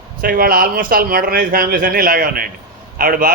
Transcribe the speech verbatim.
So ఇవాళ almost all modernise families అన్నీ ఇలాగే ఉన్నాయండి. ఆవిడ బాగా